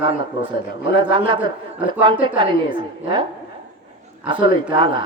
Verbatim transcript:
জান্নাত পৌঁছে দাও, মানে জান্নাতের মানে কন্ট্রাক্ট করে নিয়েছে। হ্যাঁ, আসলে তা না।